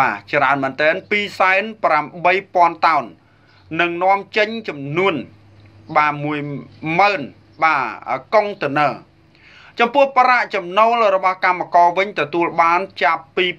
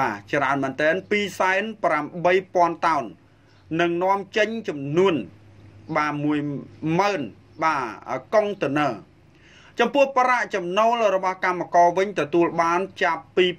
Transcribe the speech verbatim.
chả hạn mình tên pi sign pram bay pon town nâng nom chênh chấm nuôn ba mùi mơn ba container trong pua para chấm nâu là ba cam mà co vinh từ tu bán chạp pi